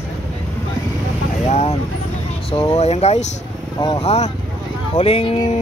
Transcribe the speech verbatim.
Ayan. So, ayan guys. Oh, ha? Huling